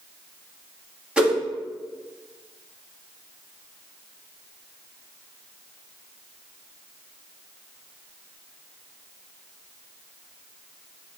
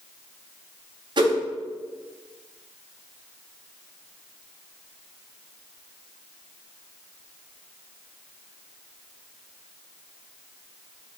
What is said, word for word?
(no speech)